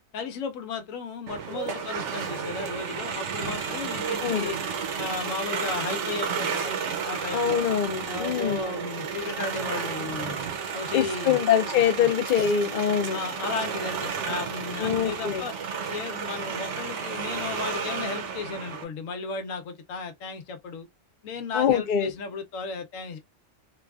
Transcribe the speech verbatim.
కలిసినప్పుడు మాత్రం మొట్టమొదటి కలుస్తాను కదా రోజులో అప్పుడు మాత్రం హ్మ్. ఆహ్, మామూలుగా హైకి ఆ టైంలో అవునవును. ఆహ్, హ్మ్. క్రికెట్ ఆడేవాళ్ళు ఇస్తూ చెయ్యి ఉంటారు. చేతులకి చెయ్యి. అవును. ఆ! అలాంటిదండి. ఆహ్, అంతే ఓకే. తప్ప లేదు మనం ఒకళ్ళకి నేను వాడికేమైనా హెల్ప్ చేశాననుకోండి, మళ్ళీ వాడు నాకొచ్చి థా థాంక్స్ చెప్పడు. నేను నాకు హెల్ప్ ఓకే. చేసినప్పుడు త థాంక్స్